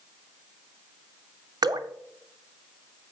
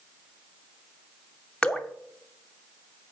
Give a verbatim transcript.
(no speech)